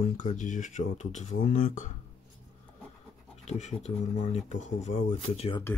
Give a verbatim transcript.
Gdzieś jeszcze, o tu dzwonek. Tu się to normalnie pochowały te dziady.